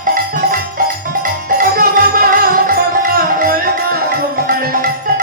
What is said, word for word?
(no speech)